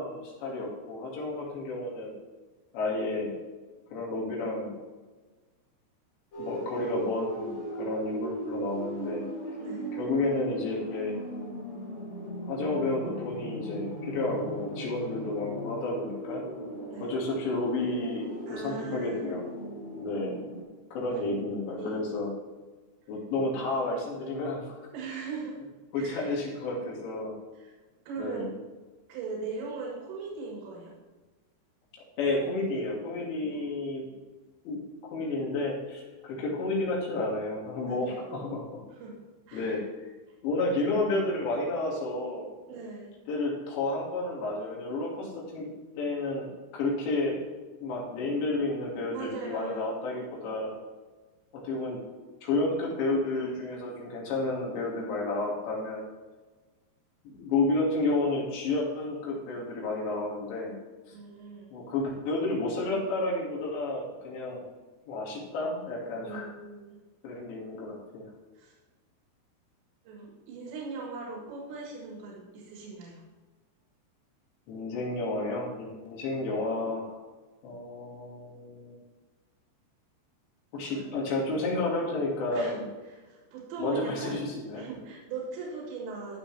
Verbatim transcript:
스타일이 없고, 하정 같은 경우는 아예 그런 로비랑 뭐 거리가 먼 그런 인물로 나오는데, 결국에는 이제 네, 하정 배우도 돈이 이제 필요하고 직원들도 많고 하다 보니까 어쩔 수 없이 로비를 선택하게 돼요. 네, 그런 얘기입니다. 그래서 뭐 너무 다 말씀드리면 보지 않으실 것 같아서. 그러면 네. 그 내용은 코미디인 거예요? 네, 코미디예요. 코미디 코미디인데 그렇게 코미디 같지는 않아요. 뭐 네, 워낙 유명한 배우들이 많이 나와서 네. 그때를 더 한 거는 맞아요. 롤러코스터 때는 그렇게 막 네임밸류 있는 배우들이 많이 나왔다기보다 어떻게 보면 조연급 배우들 중에서 좀 괜찮은 배우들이 많이 나왔다면, 로비 같은 경우는 주연급 배우들이 많이 나왔는데 뭐 그 배우들이 못 살렸다라기보다 그냥 좀 아쉽다? 약간 그런 게 있는 것 같아요. 인생 영화로 꼽으시는 건 있으신가요? 인생 영화요? 인생 영화 어... 혹시 아, 제가 좀 생각을 할 테니까 먼저 말씀해 주실 수 있나요? 노트북이나